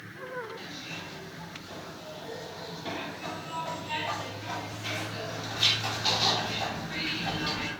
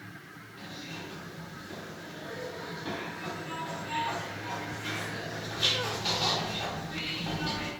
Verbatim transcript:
(no speech)